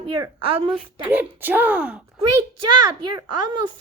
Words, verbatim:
You're almost done. Good job. Great job. You're almost